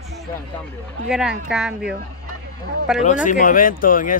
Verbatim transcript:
Gran cambio. Gran cambio. Para Próximo evento en